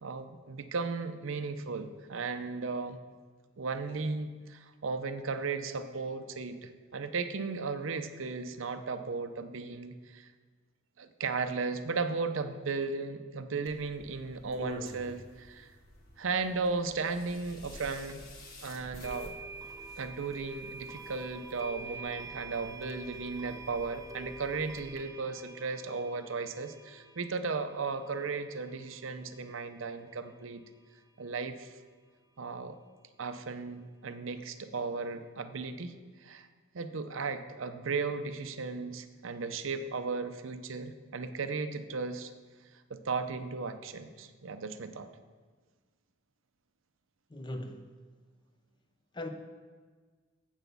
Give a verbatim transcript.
uh, become meaningful, and uh, only uh, when courage supports it. And taking a risk is not about uh, being careless, but about uh, building, uh, believing in uh, oneself, and uh, standing uh, from and uh, uh, during difficult uh, moment, and uh, build inner power. And courage help us to trust our choices. Without uh, uh, courage, uh, decisions remain incomplete. Life uh, often uh, next our ability uh, to act uh, brave decisions, and uh, shape our future, and courage trust uh, thought into actions. Yeah, that's my thought. Good. And